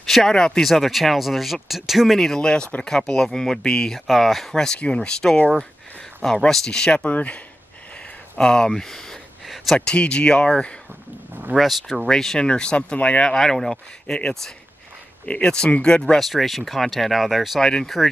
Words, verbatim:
shout out these other channels, and there's t too many to list, but a couple of them would be uh, Rescue and Restore, uh, Rusty Shepherd. Um, it's like T G R Restoration or something like that. I don't know. It, it's it's some good restoration content out there, so I'd encourage